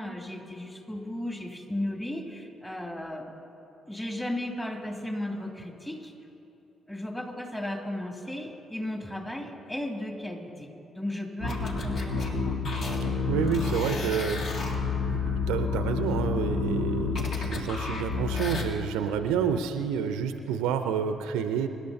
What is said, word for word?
j'ai été jusqu'au bout, j'ai fignolé. Euh, j'ai jamais eu par le passé le moindre critique. Je vois pas pourquoi ça va commencer et mon travail est de qualité. Donc je peux apporter mon jugement. Oui, oui, c'est vrai que tu as raison. Hein, et, et, enfin, je suis bien conscient. J'aimerais bien aussi euh, juste pouvoir euh, créer